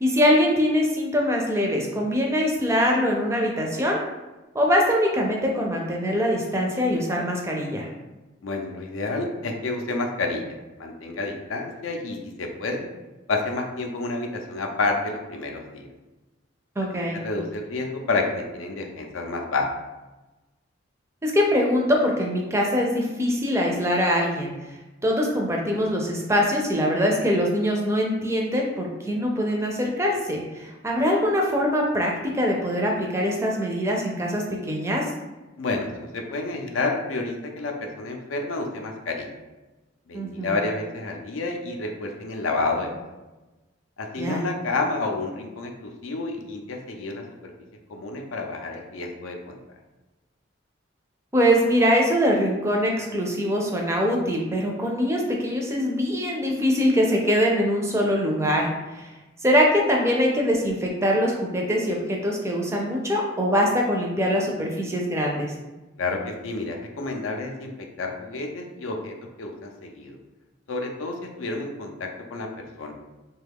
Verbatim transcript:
Y si alguien tiene síntomas leves, ¿conviene aislarlo en una habitación o basta únicamente con mantener la distancia y usar mascarilla? Bueno, lo ideal es que use mascarilla, mantenga distancia y, si se puede, pase más tiempo en una habitación aparte los primeros días. Ok. Se reduce el riesgo para quienes tienen defensas más bajas. Es que pregunto porque en mi casa es difícil aislar a alguien. Todos compartimos los espacios y la verdad es que los niños no entienden por qué no pueden acercarse. ¿Habrá alguna forma práctica de poder aplicar estas medidas en casas pequeñas? Bueno, si se pueden aislar, prioriza que la persona enferma use mascarilla. Ventila Ujú. varias veces al día y refuercen el lavado de manos. Asigna Ya. una cama o un rincón exclusivo y limpia seguir las superficies comunes para bajar el riesgo de contagio. Pues mira, eso del rincón exclusivo suena útil, pero con niños pequeños es bien difícil que se queden en un solo lugar. ¿Será que también hay que desinfectar los juguetes y objetos que usan mucho o basta con limpiar las superficies grandes? Claro que sí, mira, es recomendable desinfectar juguetes y objetos que usan seguido, sobre todo si estuvieron en contacto con la persona.